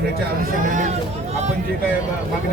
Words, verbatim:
त्याच्या अनुषंगाने आपण जे काय मागणी